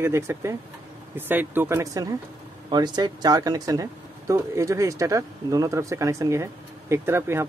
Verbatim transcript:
देख सकते हैं इस साइड दो कनेक्शन है और इस साइड चार कनेक्शन है। तो ये जो है स्टार्टर दोनों तरफ से कनेक्शन ये है। एक तरफ यहाँ